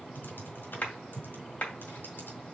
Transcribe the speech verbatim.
(no speech)